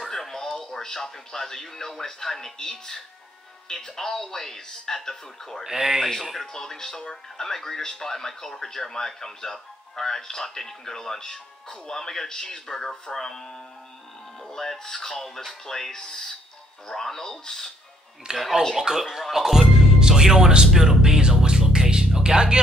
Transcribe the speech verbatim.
At a mall or a shopping plaza, you know when it's time to eat. It's always at the food court. Hey. I used to work at a clothing store. I'm at greeter spot and my coworker Jeremiah comes up. All right, I just clocked in. You can go to lunch. Cool. I'm gonna get a cheeseburger from, let's call this place Ronald's. Okay. Oh, okay. Okay. So he don't want to spill the beans on which location. Okay, I get.